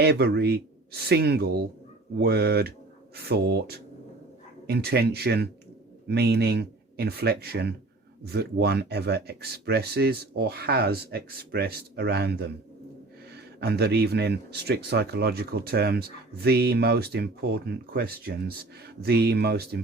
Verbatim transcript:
every single word, thought, intention, meaning, inflection that one ever expresses or has expressed around them. And that even in strict psychological terms, the most important questions, the most important